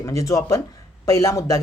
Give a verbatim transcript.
म्हणजे जो आपण पहिला मुद्दा